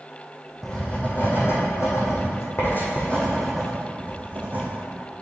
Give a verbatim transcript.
(no speech)